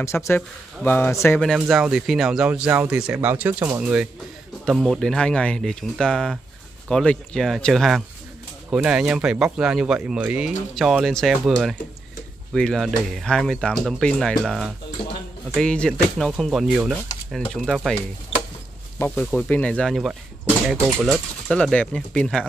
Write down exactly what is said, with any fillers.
em sắp xếp. Và xe bên em giao thì khi nào giao giao thì sẽ báo trước cho mọi người tầm một đến hai ngày để chúng ta có lịch uh, chờ hàng. Khối này anh em phải bóc ra như vậy mới cho lên xe vừa này. Vì là để hai mươi tám tấm pin này là cái diện tích nó không còn nhiều nữa, nên chúng ta phải bóc cái khối pin này ra như vậy. Khối Eco Plus rất là đẹp nhé, pin hãng.